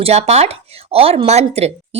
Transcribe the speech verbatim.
पूजा पाठ और मंत्र